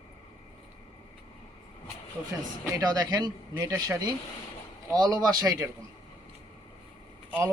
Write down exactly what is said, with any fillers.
তো ফ্রেন্ডস এটাও দেখেন নেটের শাড়ি, অল ওভার সাইড এরকম